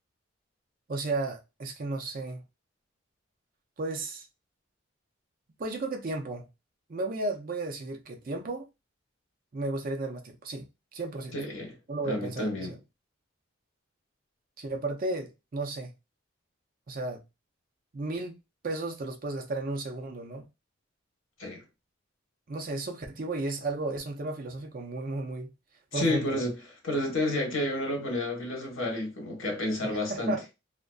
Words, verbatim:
O sea, es que no sé. Pues, pues yo creo que tiempo. Me voy a, voy a decidir que tiempo. Me gustaría tener más tiempo. Sí, cien por ciento. Sí, No lo voy a a mí pensar demasiado. también. Sí, aparte, no sé. O sea, mil pesos te los puedes gastar en un segundo, ¿no? Sí. No sé, es subjetivo y es algo, es un tema filosófico muy, muy, muy Sí, por eso, profundo. por eso te decía que ahí uno lo pone a filosofar y como que a pensar bastante.